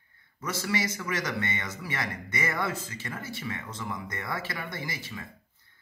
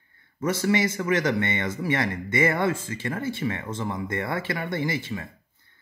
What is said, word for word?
Burası M ise buraya da M yazdım. Yani D A üstü kenar iki M. O zaman D A kenarda yine iki M.